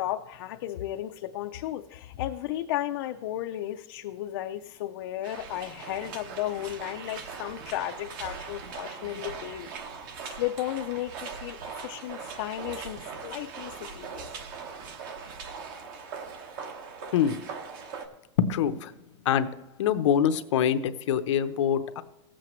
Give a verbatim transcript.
top hack is wearing slip-on shoes. Every time I wore laced shoes, I swear I held up the whole line like some tragic character personally failed. Slip-ons make you feel efficient, stylish, and slightly superior. Hmm, true. And you know, bonus point if your airport